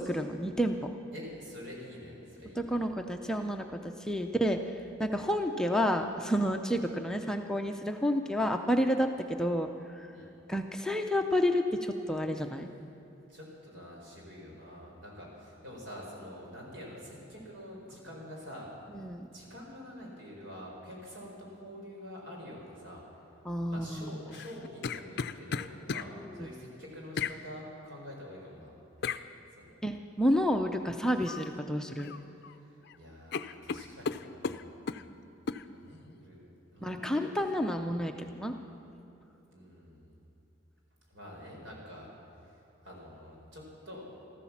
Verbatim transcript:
作るのにてんぽ。え、それいいね。男の子たち女の子たちで、なんか本家はその中国のね参考にする本家はアパレルだったけど、学祭でアパレルってちょっとあれじゃない？ちょっとな、渋いよな。なんかでもさ、そのなんていうの、接客の時間がさ、うん。時間が長いというよりはお客様と交流があるようなさ、まあ、商あ商品でもいいけど、まあ、そういう接客の仕方考えた方がいいかもな。あ、え、物を売るかサービス売るかどうする？いやー、確かにまあ簡単なのは物やけどな。うん、まあね、なんかあのちょっと